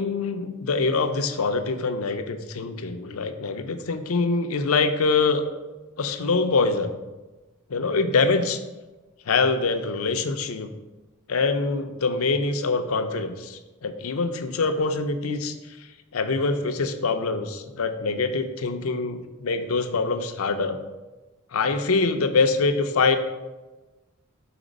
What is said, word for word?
The era of this positive and negative thinking, like negative thinking is like a, a slow poison. You know, it damages health and relationship, and the main is our confidence and even future opportunities. Everyone faces problems, but negative thinking make those problems harder. I feel the best way to fight